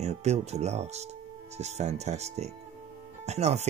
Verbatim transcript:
You know, built to last. It's just fantastic. And I think